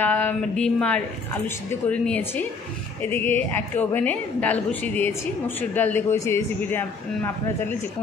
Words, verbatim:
ডিম আর আলু সিদ্ধ করে নিয়েছি। এদিকে একটা ওভেনে ডাল বসিয়ে দিয়েছি, মসুর ডাল দিয়ে করেছি রেসিপিটা, আপনারা চাইলে যে